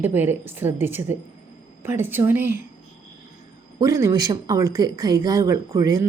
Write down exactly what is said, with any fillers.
രണ്ടുപേരെ ശ്രദ്ധിച്ചത്. പഠിച്ചോനെ! ഒരു നിമിഷം അവൾക്ക് കൈകാലുകൾ കുഴയുന്നു.